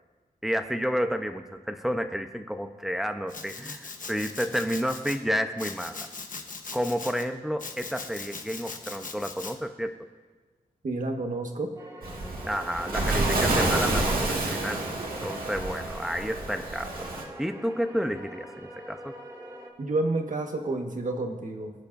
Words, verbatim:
Y así yo veo también muchas personas que dicen como que, ah, no, si, si se terminó así ya es muy mala. Como por ejemplo esta serie Game of Thrones, tú la conoces, ¿cierto? Sí, la conozco. Ajá, la calificación a la mejor original. Entonces, bueno, ahí está el caso. ¿Y tú qué tú elegirías en ese caso? Yo en mi caso coincido contigo.